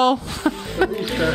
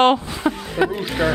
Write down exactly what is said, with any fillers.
Oh.